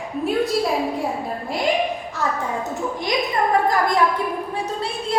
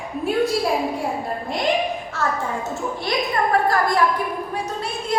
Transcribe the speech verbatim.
New Zealand के under में आता है। तो जो एट नंबर का अभी आपकी बुक में तो नहीं दिया